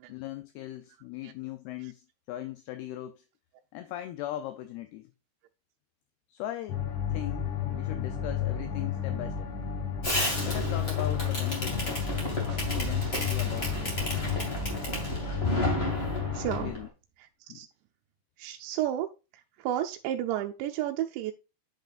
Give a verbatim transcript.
learn skills, meet new friends, join study groups, and find job opportunities. So I think we should discuss everything step by step. Let us talk about the benefits first, and then slowly about what Sure. is. So, first advantage of the face